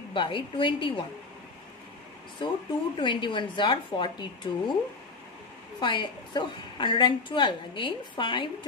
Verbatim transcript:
by twenty-one. So two twenty-ones are forty-two. five, so one hundred twelve. Again five